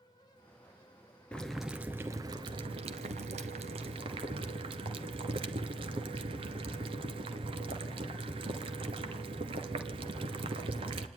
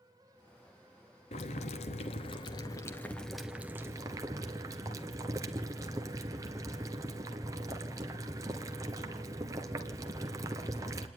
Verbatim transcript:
(no speech)